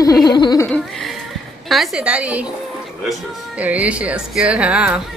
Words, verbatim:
How's it, Daddy? Delicious. Delicious. Good, huh?